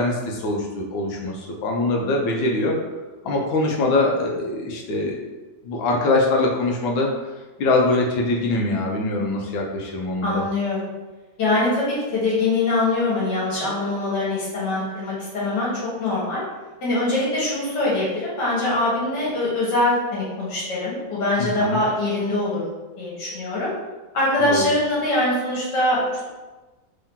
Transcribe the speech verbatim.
listesi oluştu oluşması falan bunları da beceriyor. Ama konuşmada işte bu arkadaşlarla konuşmada biraz böyle tedirginim ya. Bilmiyorum nasıl yaklaşırım onlara. Anlıyorum. Yani, tabii ki tedirginliğini anlıyorum. Hani, yanlış anlamamalarını istemen, kırmak istememen çok normal. Hani, öncelikle şunu söyleyebilirim, bence abinle ö özel, hani, konuş derim. Bu Hı bence hı. daha yerinde olur diye düşünüyorum. Doğru. Arkadaşlarının da yani sonuçta